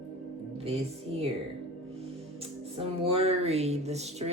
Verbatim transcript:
this here. Some worry, the stress.